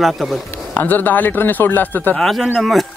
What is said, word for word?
आता बघ. आणि जर दहा लिटरने सोडलं असतं तर अजून मग